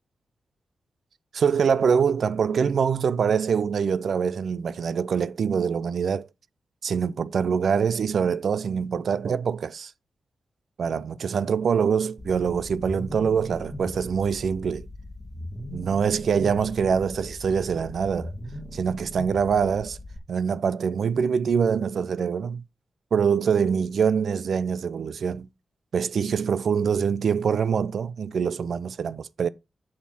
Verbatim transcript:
Surge la pregunta, ¿por qué el monstruo aparece una y otra vez en el imaginario colectivo de la humanidad, sin importar lugares y sobre todo sin importar épocas? Para muchos antropólogos, biólogos y paleontólogos, la respuesta es muy simple. No es que hayamos creado estas historias de la nada, sino que están grabadas en una parte muy primitiva de nuestro cerebro, producto de millones de años de evolución, vestigios profundos de un tiempo remoto en que los humanos éramos pre.